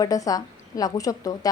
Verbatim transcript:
पट असा लागू शकतो. त्या